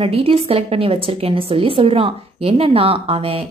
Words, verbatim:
Details collect பண்ணி வச்சிருக்கேன்னு சொல்லி சொல்றான். என்னன்னா அவன்